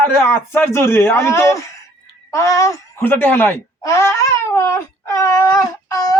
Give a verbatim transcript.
আরে আশ্চর্য রে, আমি তো খুঁজতে নাই।